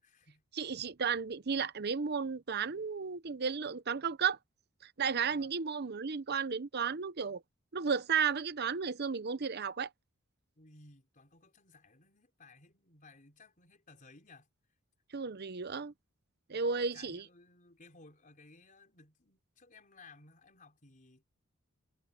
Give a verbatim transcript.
chị chị toàn bị thi lại mấy môn toán, kinh tế lượng, toán cao cấp. Đại khái là những cái môn mà nó liên quan đến toán, nó kiểu nó vượt xa với cái toán ngày xưa mình ôn thi đại học ấy. Ui, toán cao cấp chắc giải nó hết bài hết vài chắc hết tờ giấy nhỉ. Chứ còn gì nữa. Ê ơi Cả như chị. cái hồi à, cái đợt trước em làm em học thì